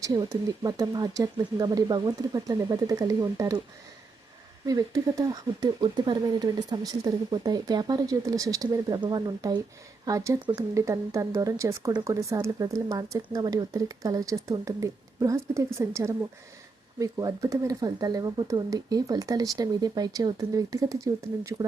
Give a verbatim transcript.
అవుతుంది. మొత్తం ఆధ్యాత్మికంగా మరియు భగవంతుడి పట్ల నిబద్ధత కలిగి ఉంటారు. మీ వ్యక్తిగత వృత్తి వృత్తిపరమైనటువంటి సమస్యలు తొలగిపోతాయి. వ్యాపార జీవితంలో శ్రేష్టమైన ప్రభావాన్ని ఉంటాయి. ఆధ్యాత్మిక నుండి తను తను దూరం చేసుకోవడం కొన్నిసార్లు ప్రజలు మానసికంగా మరియు ఒత్తిడికి కలుగజేస్తూ ఉంటుంది. బృహస్పతి యొక్క సంచారము మీకు అద్భుతమైన ఫలితాలు ఇవ్వబోతుంది. ఏ ఫలితాలు ఇచ్చినా మీదే పైచే అవుతుంది. వ్యక్తిగత జీవితం నుంచి కూడా